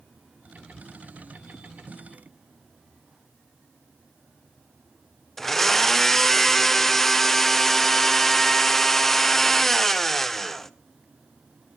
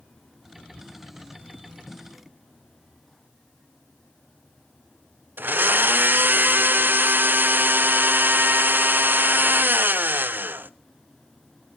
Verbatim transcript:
(no speech)